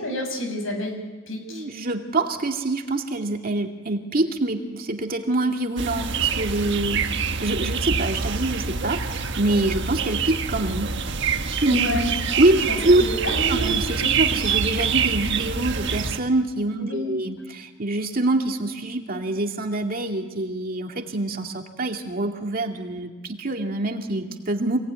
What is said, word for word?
D'ailleurs si les abeilles piquent? Je pense que si, je pense qu'elles elles elles piquent, mais c'est peut-être moins virulent que les je je sais pas, je t'avoue, je sais pas, mais je pense qu'elles piquent quand même. Oui, Oui, oui, quand même, c'est sûr, parce que j'ai déjà vu des vidéos de personnes qui ont des justement, qui sont suivies par des essaims d'abeilles et qui en fait, ils ne s'en sortent pas, ils sont recouverts de piqûres. Il y en a même qui qui peuvent mou